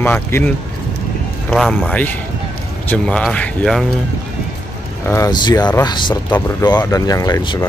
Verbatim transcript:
makin ramai jemaah yang uh, ziarah serta berdoa dan yang lain sebagainya.